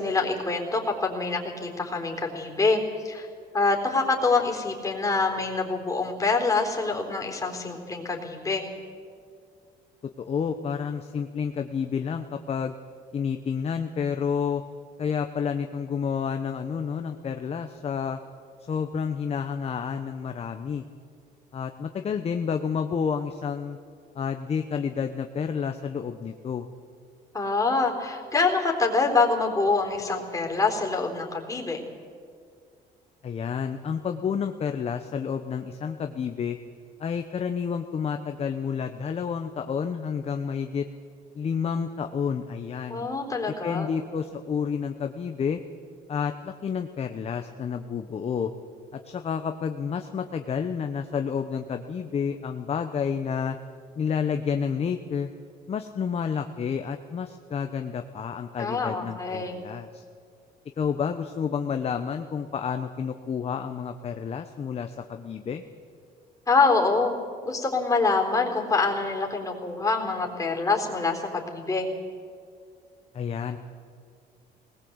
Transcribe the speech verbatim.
nilang ikwento kapag may nakikita kaming kabibe. At nakakatuwang isipin na may nabubuong perlas sa loob ng isang simpleng kabibe. Totoo, parang simpleng kabibe lang kapag tinitingnan pero kaya pala nitong gumawa ng ano 'no, ng perlas sa sobrang hinahangaan ng marami. At matagal din bago mabuo ang isang, ah, dekalidad na perla sa loob nito. Ah, gaano katagal bago mabuo ang isang perlas sa loob ng kabibe? Ayan, ang pagbuo ng perlas sa loob ng isang kabibe ay karaniwang tumatagal mula dalawang taon hanggang mahigit limang taon. Ayan. Oh, talaga? Depende ito sa uri ng kabibe at laki ng perlas na nabubuo. At saka kapag mas matagal na nasa loob ng kabibe ang bagay na nilalagyan ng nacre, mas lumalaki at mas gaganda pa ang kalidad Ah, ng okay. perlas. Ikaw ba, gusto mo bang malaman kung paano kinukuha ang mga perlas mula sa kabibe? Ah, oo. Gusto kong malaman kung paano nila kinukuha ang mga perlas mula sa kabibe. Ayan,